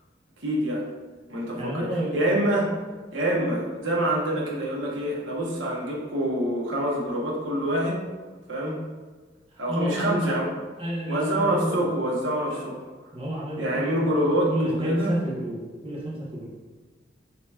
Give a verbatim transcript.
اكيد يعني. ما انت يعني فكر، انا يا اما يا اما زي ما عندنا كده يقول لك ايه، احنا بص هنجيبكوا خمس جروبات كل واحد، فاهم؟ او مش اه خمسه يا عم، وزعوا ال- نفسكم وزعوا نفسكم، اللي هو عددهم يعني اعملوا جروبات كل خمسه وكده. في جروب، كل خمسه في جروب.